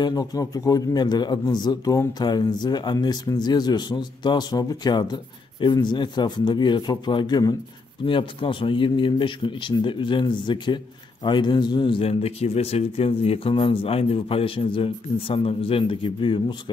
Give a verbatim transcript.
Nokta nokta koyduğum yerlere adınızı, doğum tarihinizi ve anne isminizi yazıyorsunuz. Daha sonra bu kağıdı evinizin etrafında bir yere toprağa gömün. Bunu yaptıktan sonra yirmi yirmi beş gün içinde üzerinizdeki, ailenizin üzerindeki ve sevdiklerinizin, yakınlarınızın, aynı evi paylaşan insanların üzerindeki büyü, muska